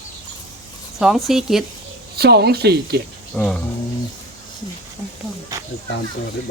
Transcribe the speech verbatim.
สองสี่เจ็ดสองสี่เจ็ดตามตัว